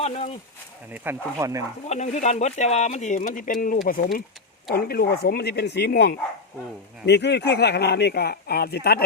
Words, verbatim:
พ่อหนึ่งอันนี้พันธุ์คุณพ่อหนึ่งคุณพ่อหนึ่งคือการเบิดแต่ว่ามันที่มันที่เป็นลูกผสมตัวนี้เป็นลูกผสมมันที่เป็นสีม่วงนี่คือคือขนาดนี้ก็อาจจะตัด